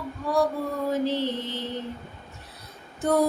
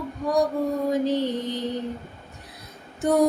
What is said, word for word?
ভবনে তো